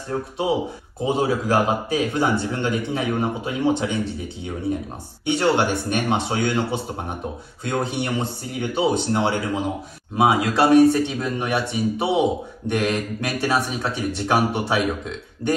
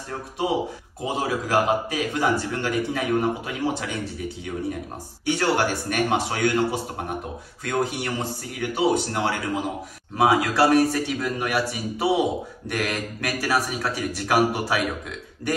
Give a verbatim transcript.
しておくと、行動力が上がって、普段自分ができないようなことにもチャレンジできるようになります。以上がですね、まあ所有のコストかなと。不要品を持ちすぎると失われるもの。まあ床面積分の家賃と、で、メンテナンスにかける時間と体力。で、